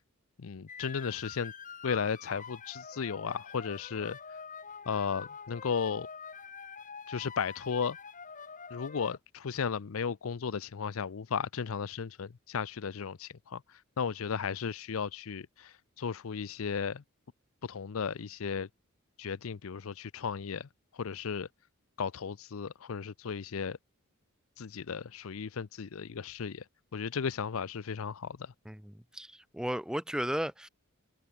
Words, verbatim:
嗯，真正的实现未来的财富自自由啊，或者是呃能够就是摆脱，如果出现了没有工作的情况下无法正常的生存下去的这种情况，那我觉得还是需要去做出一些不不同的一些决定，比如说去创业，或者是搞投资，或者是做一些自己的属于一份自己的一个事业。我觉得这个想法是非常好的。嗯，我我觉得